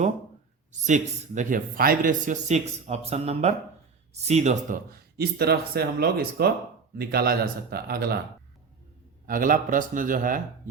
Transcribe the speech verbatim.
Six, देखिए five ratio six, option number C दोस्तों। इस तरह से हम लोग इसको निकाला जा सकता है। अगला अगला प्रश्न जो है